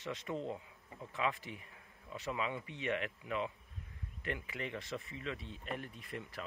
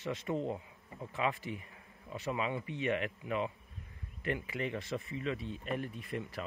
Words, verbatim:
så stor og kraftig og så mange bier, at når den klækker, så fylder de alle de fem tavler.